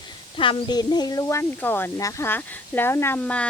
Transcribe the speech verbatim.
ทำดินให้ร่วนก่อนนะคะแล้วนำมา